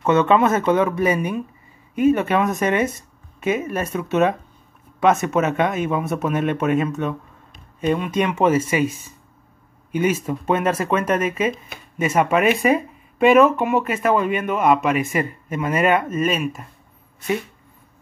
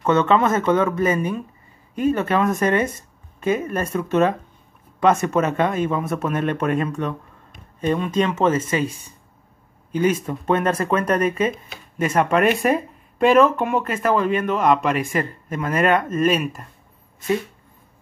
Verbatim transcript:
colocamos el color blending y lo que vamos a hacer es que la estructura pase por acá y vamos a ponerle, por ejemplo, eh, un tiempo de seis. Y listo. Pueden darse cuenta de que desaparece, pero como que está volviendo a aparecer de manera lenta, ¿sí?